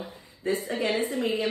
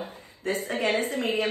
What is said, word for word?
This again is the medium.